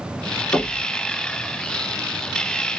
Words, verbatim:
(no speech)